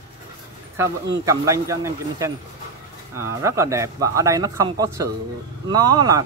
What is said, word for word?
cầm lên cho anh em nhìn xem. À, rất là đẹp, và ở đây nó không có sự, nó là